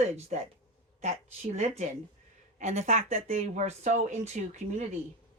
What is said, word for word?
village that that she lived in, and the fact that they were so into community